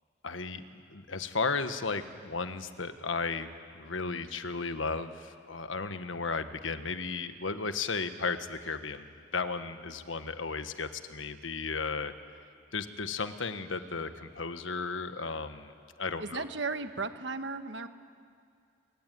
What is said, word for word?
I as far as, like, ones that I really truly love, uh, I don't even know where I'd begin. Maybe let let's say Pirates of the Caribbean. That one is one that always gets to me. The, uh there's there's something that the composer, um I don't Is that know. Jerry Bruckheimer? Am I